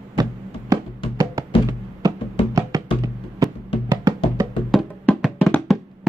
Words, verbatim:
(no speech)